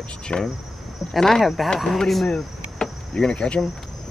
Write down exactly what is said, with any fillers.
Chain. And I have bad eyes. Nobody move. You gonna catch him?